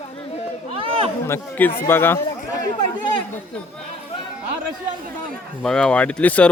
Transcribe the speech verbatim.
नक्कीच बघा बघा वाडीतली सर्व